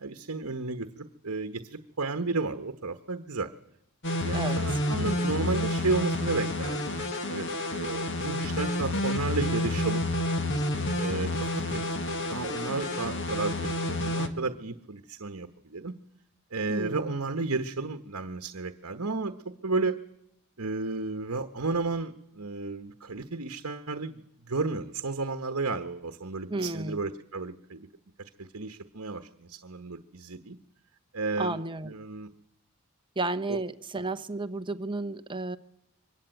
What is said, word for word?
Eee, senin önüne götürüp, eee, getirip koyan biri var. O tarafta güzel. Eee, Evet. insanların normalde şey olmasını beklerdim. Evet, eee, bu dijital platformlarla yarışalım, eee, kafasına girecektim. Daha onlar daha karar konusunda ne kadar iyi prodüksiyon yapabilirim, eee, ve Hımm. onlarla yarışalım denmesini beklerdim ama çok da böyle, eee, ya aman aman, eee, kaliteli işler de görmüyorum. Son zamanlarda galiba, son böyle bir senedir Hımm. böyle tekrar böyle birka birka birkaç kaliteli iş yapılmaya başladı insanların böyle izlediği. Eee, Anlıyorum. ımm, o Yani, sen aslında burada bunun, eee